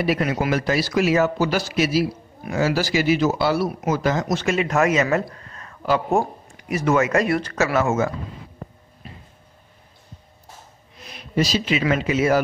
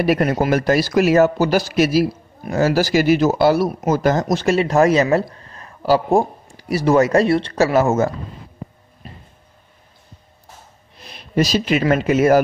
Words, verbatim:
देखने को मिलता है। इसके लिए आपको दस केजी दस केजी जो आलू होता है उसके लिए ढाई एम एल आपको इस दवाई का यूज करना होगा। इसी ट्रीटमेंट के लिए